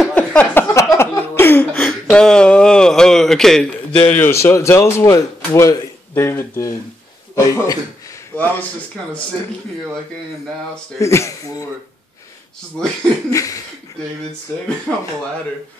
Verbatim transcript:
oh, oh, okay, Daniel, show, tell us what what David did. Like, well, I was just kind of sitting here like I am now, staring at the floor, just looking. David standing on the ladder.